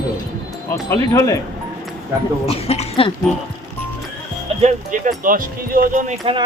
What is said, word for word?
solid হলে যেটা দশ কেজি ওজন এখানে